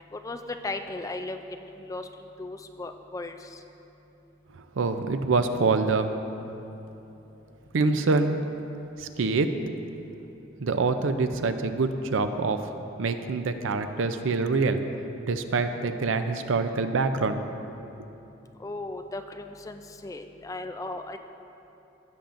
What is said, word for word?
What was the title? I love getting lost in those wo- worlds. Oh, it was called The Crimson Skate. The author did such a good job of making the characters feel real despite the grand historical background. Oh, the Crimson Sith. I'll. Uh, I